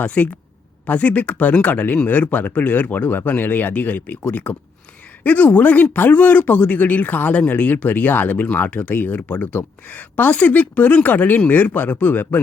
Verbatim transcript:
பசி பசிபிக் பெருங்கடலின் மேற்பரப்பில் ஏற்படும் வெப்பநிலை அதிகரிப்பை குறிக்கும். இது உலகின் பல்வேறு பகுதிகளில் காலநிலையில் பெரிய அளவில் மாற்றத்தை ஏற்படுத்தும். பசிபிக் பெருங்கடலின் மேற்பரப்பு வெப்ப